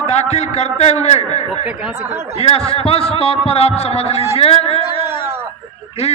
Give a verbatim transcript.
दाखिल करते हुए ये स्पष्ट तौर पर आप समझ लीजिए